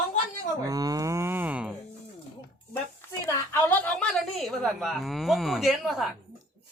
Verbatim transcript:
สองคนยังมาบ่อยแบบสินะเอารถออกมาแล้วนี่มาสั่นว่าพวกตู้เย็นมาสั่น